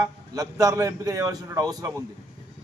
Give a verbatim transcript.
లబ్ధిదారుల ఎంపిక చేయవలసిన అవసరం ఉంది.